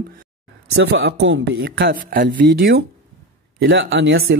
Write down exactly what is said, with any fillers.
سوف أقوم بإيقاف الفيديو إلى أن يصل